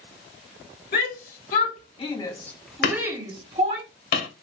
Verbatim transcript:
Mister Enos, please point